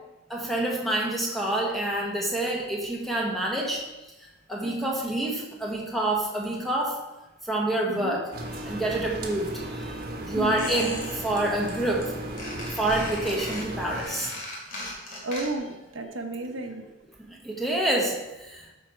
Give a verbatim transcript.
A friend of mine just called and they said if you can manage a week of leave, a week off, a week off from your work and get it approved, you are in for a group foreign vacation to Paris. Oh, that's amazing. It is.